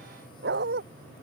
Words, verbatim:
(no speech)